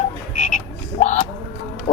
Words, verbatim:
(no speech)